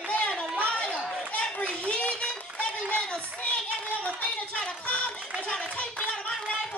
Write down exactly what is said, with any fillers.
man a liar, every heathen, every man of sin, every other thing that try to come and try to take me out of my rightful